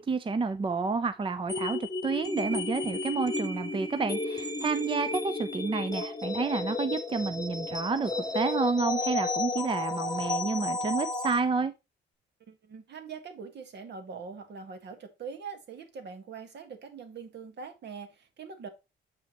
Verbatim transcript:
chia sẻ nội bộ hoặc là hội thảo trực tuyến để mà giới thiệu cái môi trường làm việc các bạn. Tham gia các cái sự kiện này nè, bạn thấy là nó có giúp cho mình nhìn rõ được thực tế hơn không? Hay là cũng chỉ là màu mè như mà trên website thôi? Ừm, tham gia các buổi chia sẻ nội bộ hoặc là hội thảo trực tuyến á, sẽ giúp cho bạn quan sát được cách nhân viên tương tác nè, cái mức độ